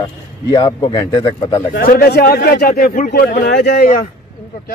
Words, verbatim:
ये आपको घंटे तक पता लगेगा। सर वैसे आप क्या चाहते हैं, फुल कोर्ट बनाया जाए या